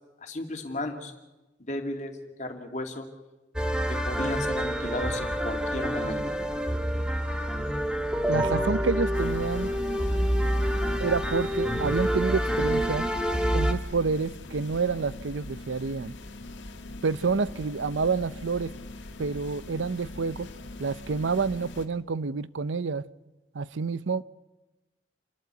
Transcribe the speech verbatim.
a simples humanos, débiles, carne y hueso, que podían ser aniquilados en cualquier momento. La razón que ellos tenían era porque habían tenido experiencias con sus poderes que no eran las que ellos desearían. Personas que amaban las flores, pero eran de fuego, las quemaban y no podían convivir con ellas. Asimismo,